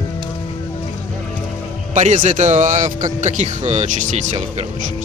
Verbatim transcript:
Порезы это в каких частей тела в первую очередь?